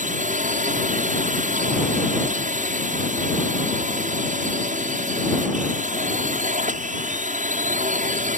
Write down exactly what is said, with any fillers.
(no speech)